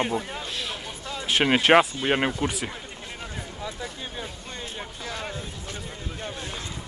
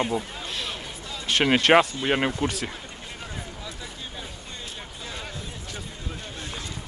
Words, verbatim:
Або ще не час, бо я не в курсі.